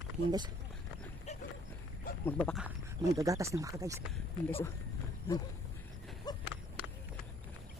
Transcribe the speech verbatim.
Ayan guys. Magbabaka. May gagatas ng baka guys. Ayan guys oh. Ayan.